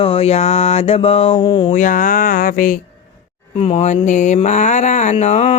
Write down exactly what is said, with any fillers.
યાદ બહુ આવે મને મારા ન